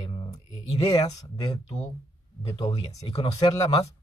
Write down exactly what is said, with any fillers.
ideas de tu, de tu audiencia y conocerla más